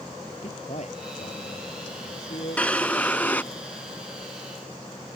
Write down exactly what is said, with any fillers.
Be quiet. Here.